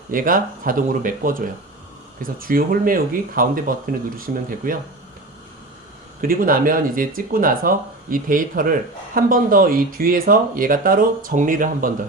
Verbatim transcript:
얘가 자동으로 메꿔줘요. 그래서 주요 홀 메우기 가운데 버튼을 누르시면 되고요. 그리고 나면 이제 찍고 나서 이 데이터를 한 번 더 이 뒤에서 얘가 따로 정리를 한 번 더